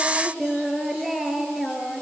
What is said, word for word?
Good.